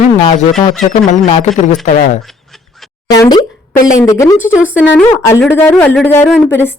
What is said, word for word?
నా జీతం వచ్చాక మళ్ళీ నాకే తిరిగిస్తావా? ఏమండి, పెళ్ళైన దగ్గర నుంచి చూస్తున్నాను అల్లుడు గారు అల్లుడు గారు అని పిలుస్తా